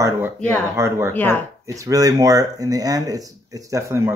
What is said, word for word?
hard work. Yeah, yeah the hard work. Yeah. But it's really more, in the end, it's it's definitely more